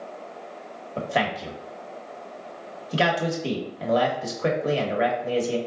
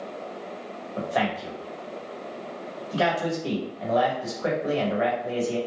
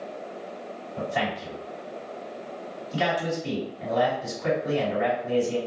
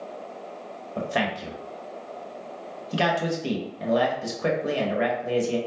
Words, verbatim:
Well, thank you. He got to his feet and left as quickly and directly as he had